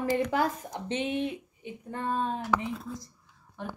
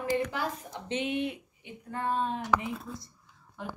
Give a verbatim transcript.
मेरे पास अभी इतना नहीं कुछ, और